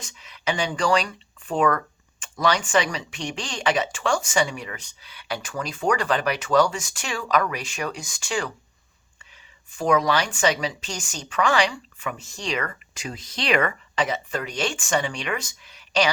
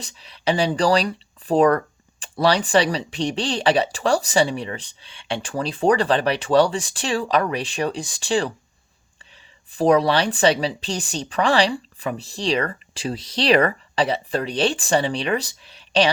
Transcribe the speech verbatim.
and then going for line segment P B, I got twelve centimeters, and twenty-four divided by twelve is two. Our ratio is two. For line segment P C prime, from here to here, I got thirty-eight centimeters, and